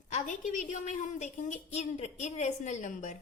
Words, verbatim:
आगे की वीडियो में हम देखेंगे इरेशनल नंबर।